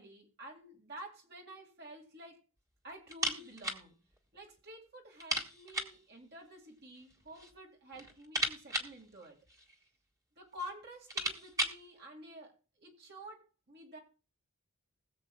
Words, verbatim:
And that's when I felt like I truly belong. Like street food helped me enter the city, home food helped me to settle into it. The contrast stayed with me, and uh, it showed me that